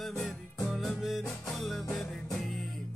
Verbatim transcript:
मेरी कॉल मेरी कॉल मेरी